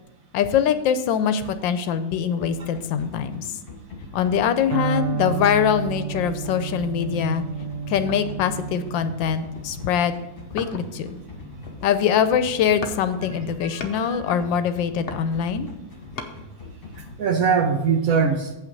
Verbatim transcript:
I feel like there's so much potential being wasted sometimes. On the other hand, the viral nature of social media can make positive content spread quickly too. Have you ever shared something educational or motivated online? Yes, I have a few times.